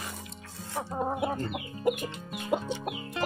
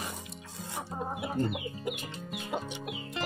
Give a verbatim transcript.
Hmm.